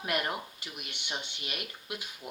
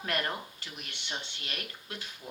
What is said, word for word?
Metal do we associate with force?